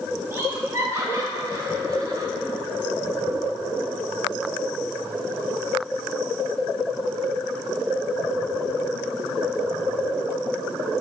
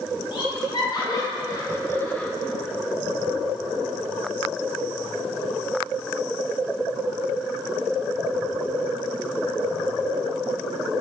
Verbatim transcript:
(no speech)